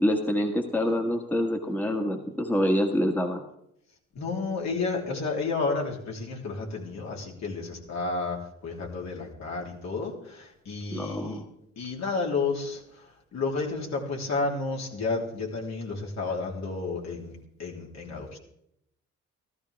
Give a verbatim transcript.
¿Les tenían que estar dando ustedes de comer a los gatitos o ellas les daban? No, ella, o sea, ella ahora res- recién es que los ha tenido, así que les está pues dando de lactar y todo. Y, No. y nada, los, los gatitos están pues sanos, ya, ya también los estaba dando en, en, en adopción.